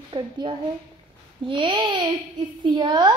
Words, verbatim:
कर दिया है ये इस